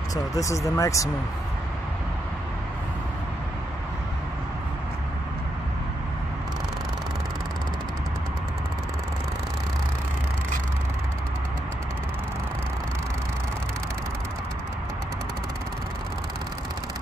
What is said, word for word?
So this is the maximum.